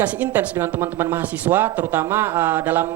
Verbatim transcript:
Kasih intens dengan teman-teman mahasiswa, terutama uh, dalam